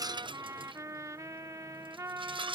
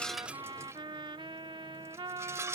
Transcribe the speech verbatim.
(no speech)